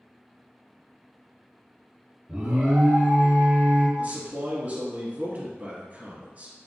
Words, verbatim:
The supply was only voted by the Commons.